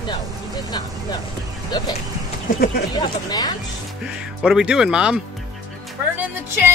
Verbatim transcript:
No, you did not. No. Okay. Do you have a match? What are we doing, Mom? Burn in the chain.